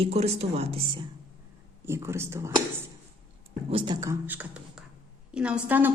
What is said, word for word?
І користуватися. І користуватися. Ось така шкатулка. І наостанок